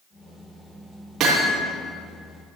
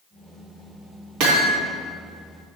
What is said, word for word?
(no speech)